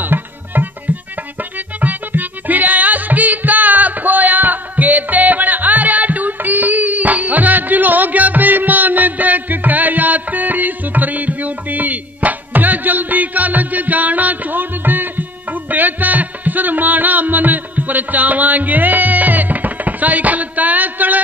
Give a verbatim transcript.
फिर आशिकी का खोया के देवन आर्या टूटी। अरे दिल हो गया बेईमान देख के या तेरी सुथरी ब्यूटी। ये जल्दी कॉलेज जाना छोड़ दे बुढ़े ते शर्माना मन पर चावांगे साइकिल तय तले